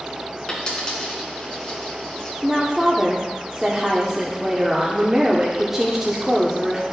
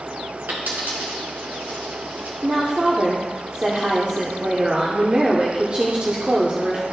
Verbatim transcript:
now, father, said Hyacinth later on, when Merriwig had changed his clothes and